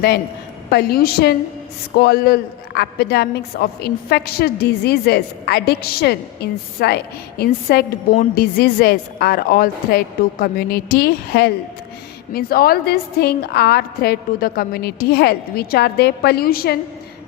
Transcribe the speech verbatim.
Then pollution, squalor, epidemics of infectious diseases, addiction, insect-borne diseases are all threat to community health. Means all these things are threat to the community health. Which are they? Pollution.